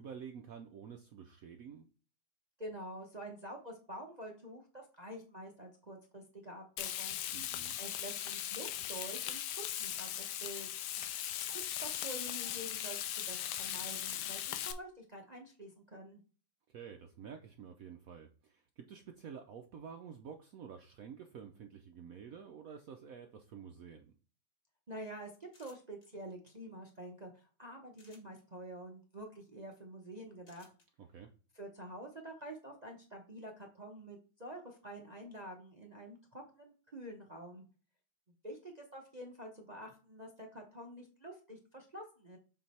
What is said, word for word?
Überlegen kann, ohne es zu beschädigen? Genau, so ein sauberes Baumwolltuch, das reicht meist als kurzfristige Abdeckung. Mhm. Es lässt uns Luft durch und schützt uns auch das Bild. Kunststofffolien hingegen solltest du besser vermeiden, weil sie Feuchtigkeit einschließen können. Okay, das merke ich mir auf jeden Fall. Gibt es spezielle Aufbewahrungsboxen oder Schränke für empfindliche Gemälde oder ist das eher etwas für Museen? Naja, es gibt so spezielle Klimaschränke, aber die sind meist teuer und wirklich eher für Museen gedacht. Okay. Für zu Hause, da reicht oft ein stabiler Karton mit säurefreien Einlagen in einem trockenen, kühlen Raum. Wichtig ist auf jeden Fall zu beachten, dass der Karton nicht luftdicht verschlossen ist.